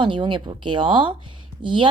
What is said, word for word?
이용해 볼게요. 이